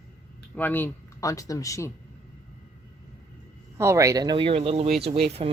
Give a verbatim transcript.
Well, I mean, onto the machine. All right, I know you're a little ways away from